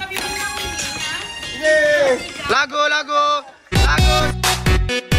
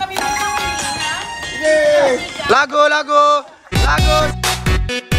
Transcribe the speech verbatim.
Lagu, lagu, lagu.